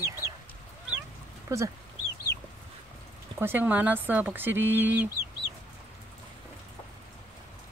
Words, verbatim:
보자. 고생 많았어, 복실이.